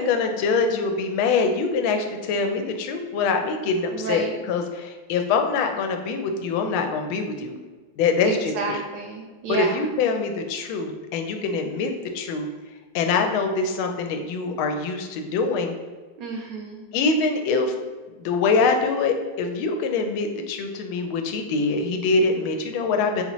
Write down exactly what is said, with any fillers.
gonna judge you or be mad, you can actually tell me the truth without me getting upset. Right. Because if I'm not gonna be with you, I'm not gonna be with you. That that's just it. But if you Yeah. tell me the truth and you can admit the truth, and I know this something that you are used to doing, even if the way I do it, if you can admit the truth to me, which he did, he did admit, you know what, I've been